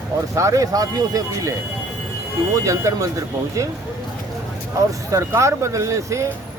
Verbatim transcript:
और सारे साथियों से अपील है कि वो जंतर मंतर पहुँचे और सरकार बदलने से